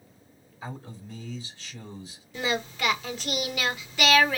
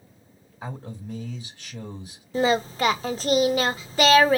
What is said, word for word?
Out of Maze shows Mocha and Chino, they're